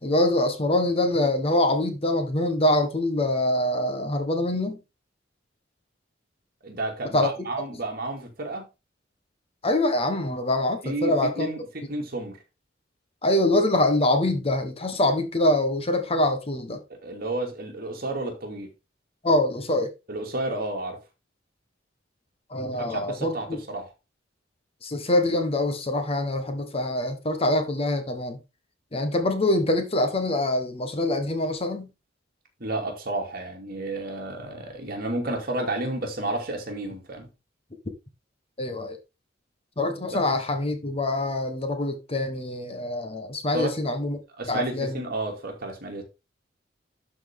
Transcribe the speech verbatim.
الولد الاسمراني ده اللي اللي هو عبيط ده مجنون ده على طول آه، هربانه منه. ده ما كان بقى تعرفوش معاهم خالص. بقى معاهم في الفرقة. ايوه يا عم بقى معاك في الفرقه في في بعد كده. اتنين في اتنين سمر. ايوه الواد اللي اللي عبيط ده اللي تحسه عبيط كده وشارب حاجه على طول ده. اللي هو ال- القصير ولا الطويل؟ اه القصير. القصير، اه عارفه. ما تفهمش على آه القصة بتاعته برضه. بصراحة. السلسله دي جامده قوي الصراحه، يعني انا بحب أتف- اتفرجت عليها كلها هي كمان. يعني انت برضو انت ليك في الافلام المصريه القديمه مثلا. لا بصراحة يعني آه، يعني أنا ممكن أتفرج عليهم بس ما أعرفش أساميهم، فاهم؟ ايوه ايوه. اتفرجت مثلا لا. على حميد وبقى الرجل التاني، آه اسماعيل اتفرجت. ياسين عموما بتاع إسماعيل افلام. ياسين، اه اتفرجت على إسماعيل.